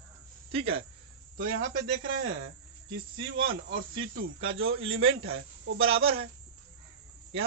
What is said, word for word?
ठीक है, तो यहाँ पे देख रहे हैं कि सी वन और सी टू का जो एलिमेंट है वो बराबर है।